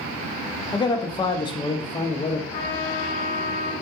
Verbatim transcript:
I got up at five this morning to find the weather